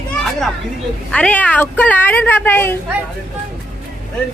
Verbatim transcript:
అరే ఒక్కలు ఆడండి రా బాయ్.